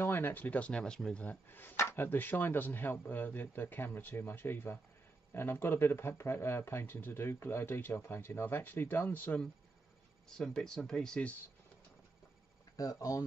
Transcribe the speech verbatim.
shine actually doesn't help. Let's move that. Uh, the shine doesn't help uh, the, the camera too much either. And I've got a bit of pa uh, painting to do, uh, detail painting. I've actually done some some bits and pieces uh, on